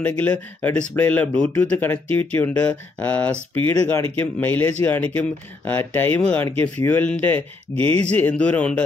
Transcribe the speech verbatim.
ഉണ്ടെങ്കിൽ ഡിസ്പ്ലേയിൽ Bluetooth connectivity ഉണ്ട്, speed കാണിക്കും, മൈലേജ് കാണിക്കും, ടൈം കാണിക്കും, ഫ്യൂവലിൻ്റെ ഗേജ് എന്തോരം ഉണ്ട്